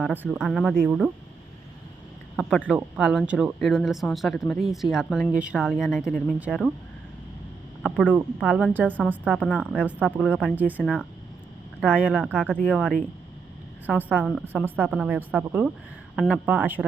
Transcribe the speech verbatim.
వారసులు అన్నమదేవుడు అప్పట్లో పాల్వంచలో ఏడు వందల సంవత్సరాల క్రితం ఈ శ్రీ ఆత్మలింగేశ్వర ఆలయాన్ని అయితే నిర్మించారు. అప్పుడు పాల్వంచ సంస్థాపన వ్యవస్థాపకులుగా పనిచేసిన రాయల కాకతీయ వారి సంస్థా సంస్థాపన వ్యవస్థాపకులు అన్నప్ప అశ్వరాజ